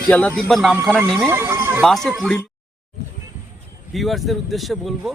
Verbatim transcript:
শিয়ালদা দিব্যার নামখানা নেমে বাসে কুড়ি ভিউয়ার্সদের উদ্দেশ্যে বলবো